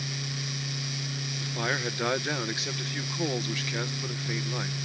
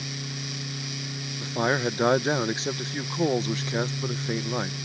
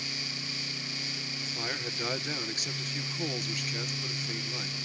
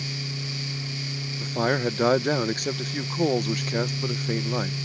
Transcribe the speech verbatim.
The fire had died down except a few coals which cast but a faint light.